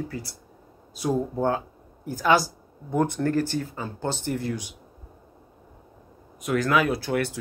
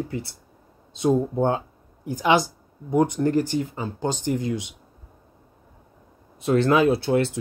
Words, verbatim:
it. So, but it has both negative and positive use. So it's not your choice to